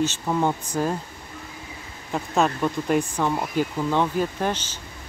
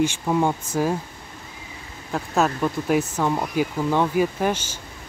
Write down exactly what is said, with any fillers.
Jakiejś pomocy. Tak, tak, bo tutaj są opiekunowie też.